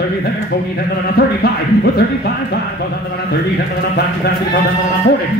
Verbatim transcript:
thirty, thirty, forty, thirty-five, thirty-five, thirty-five, thirty, thirty, forty.